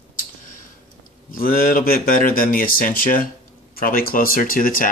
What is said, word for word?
A little bit better than the Essentia, probably closer to the Tao.